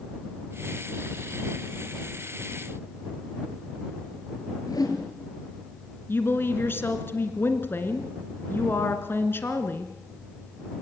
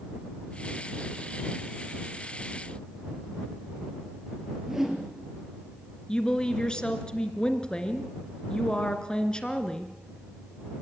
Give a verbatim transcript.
You believe yourself to be Gwynplaine. You are Clancharlie.